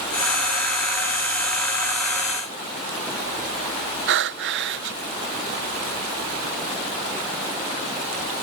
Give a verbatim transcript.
(no speech)